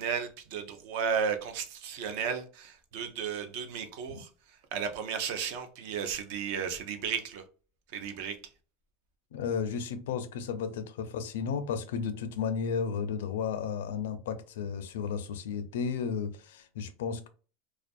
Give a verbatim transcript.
puis de droit constitutionnel, deux de, deux de mes cours à la première session, puis euh, c'est des, euh, c'est des briques, là. C'est des briques. Euh, je suppose que ça va être fascinant parce que de toute manière, le droit a un impact euh, sur la société. Euh, je pense